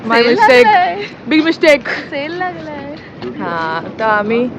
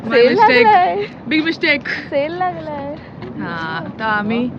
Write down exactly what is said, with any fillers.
माय mistake, big mistake. Sale लागलाय. हा, आता आम्ही